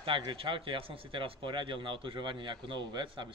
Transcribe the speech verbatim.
Takže čaute, ja som si teraz poradil na otužovanie nejakú novú vec, aby